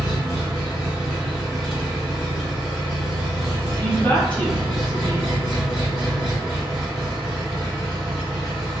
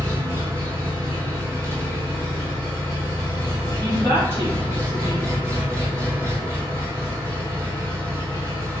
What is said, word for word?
Embate? Sim.